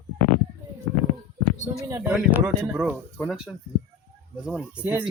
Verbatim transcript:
So mimi na download bro, bro connection fee lazima ni